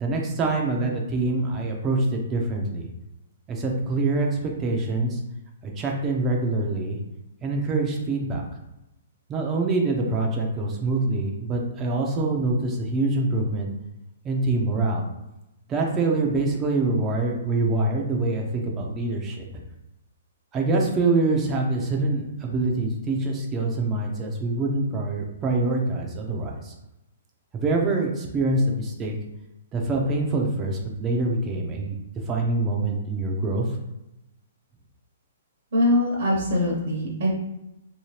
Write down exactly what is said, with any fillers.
The next time I led a team, I approached it differently. I set clear expectations, I checked in regularly, and encouraged feedback. Not only did the project go smoothly, but I also noticed a huge improvement in team morale. That failure basically rewired, rewired the way I think about leadership. I guess failures have this hidden ability to teach us skills and mindsets we wouldn't prior- prioritize otherwise. Have you ever experienced a mistake that felt painful at first but later became a defining moment in your growth? Well, absolutely. I